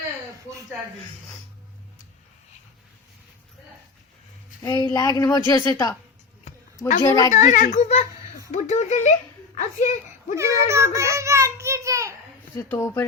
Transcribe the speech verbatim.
এই লাগনি मुझे से था मुझे लाग दी थी बुद्धू दले अब से बुद्धू लाग दी थी तो ऊपर